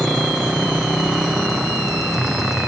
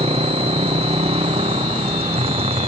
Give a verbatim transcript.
(no speech)